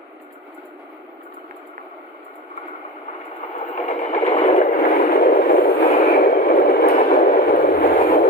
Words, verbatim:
(no speech)